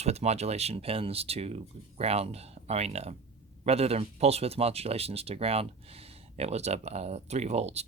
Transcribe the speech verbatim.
width modulation pins to ground. I mean, uh, rather than pulse width modulations to ground, it was a uh, three volts